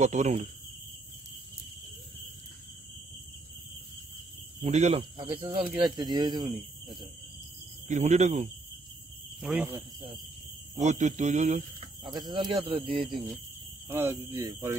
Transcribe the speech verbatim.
কত বড় মুড়ি মুড়ি গেল আগে তো জল কি রাখতে দিয়ে দিবনি আচ্ছা কি মুড়ি ডাকু ওই ওই তুই তুই আগে তো জল কি রাখতে দিয়ে দিব না দিয়ে পরে